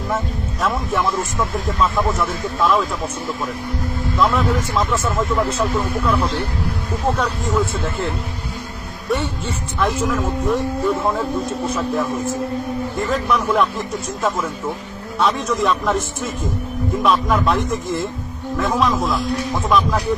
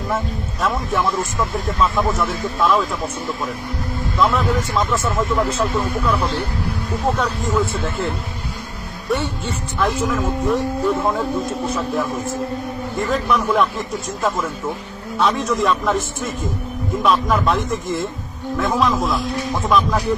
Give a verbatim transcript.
না, এমনকি আমাদের উস্তাদদেরকে পাঠাবো যাদেরকে তারাও এটা পছন্দ করেন। তো আমরা ভেবেছি মাদ্রাসার হয়তো বা বিশাল কোনো উপকার হবে। উপকার কি হয়েছে দেখেন, এই গিফট আইটেমের মধ্যে এই ধরনের দুইটি পোশাক দেওয়া হয়েছে। বিবেকবান হলে আপনি একটু চিন্তা করেন তো, আমি যদি আপনার স্ত্রীকে কিংবা আপনার বাড়িতে গিয়ে মেহমান হলাম অথবা আপনাকে